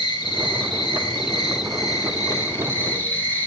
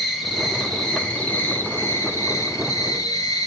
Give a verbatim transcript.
(no speech)